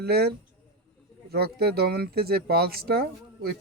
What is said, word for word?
রক্তের ধমনীতে যে পালসটা ওই